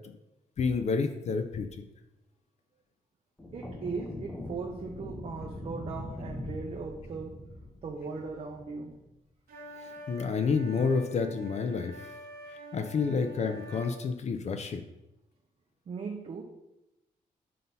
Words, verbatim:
being very therapeutic. It is, it forces you to uh, slow down and really observe the world around you. I need more of that in my life. I feel like I'm constantly rushing. Me too.